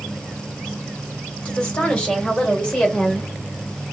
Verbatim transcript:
'Tis astonishing how little we see of him.